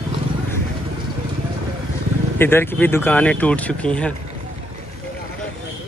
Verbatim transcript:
इधर की भी दुकानें टूट चुकी हैं।